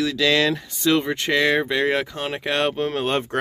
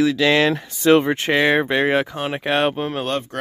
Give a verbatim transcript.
Dan, Silverchair, very iconic album. I love